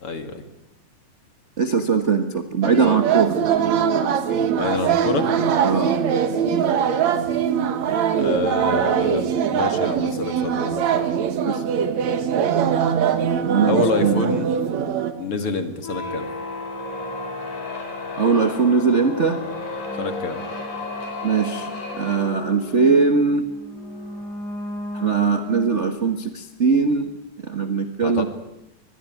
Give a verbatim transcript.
ايوه ايوه. اسال سؤال تاني، اتفضل، بعيدا عن الكوره. بعيدا عن الكوره. ماشي يا محمد، اول ايفون نزل امتى؟ سنه كام؟ اول ايفون نزل امتى؟ سنه كام؟ ماشي. آه ألفين. احنا نزل ايفون ستاشر، يعني بنتكلم